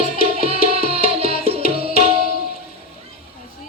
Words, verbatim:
(no speech)